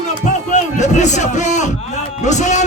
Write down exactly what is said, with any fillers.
Depuis sept ans, nous sommes